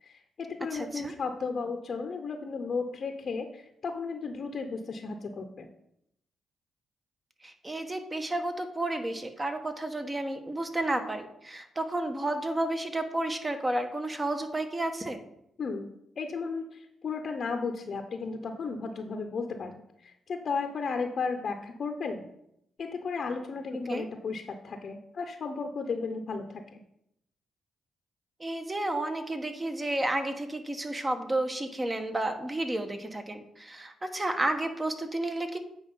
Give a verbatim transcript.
এতে করে আচ্ছা, নতুন আচ্ছা। শব্দ বা উচ্চারণ এগুলো কিন্তু নোট রেখে তখন কিন্তু দ্রুতই বুঝতে সাহায্য করবে। এই যে পেশাগত পরিবেশে কারো কথা যদি আমি বুঝতে না পারি, তখন ভদ্রভাবে সেটা পরিষ্কার করার কোনো সহজ উপায় কি আছে? হুম, এই যেমন পুরোটা না বুঝলে আপনি কিন্তু তখন ভদ্রভাবে বলতে পারেন যে দয়া করে আরেকবার ব্যাখ্যা করবেন। এতে করে আলোচনাটা কিন্তু ওকে। অনেকটা পরিষ্কার থাকে আর সম্পর্ক দেখবেন যে ভালো থাকে। এই যে অনেকে দেখি যে আগে থেকে কিছু শব্দ শিখে নেন বা ভিডিও দেখে থাকেন। আচ্ছা, আগে প্রস্তুতি নিলে কি